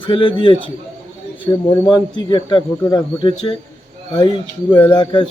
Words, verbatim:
ফেলে দিয়েছে, সে মর্মান্তিক একটা ঘটনা ঘটেছে। তাই পুরো এলাকায়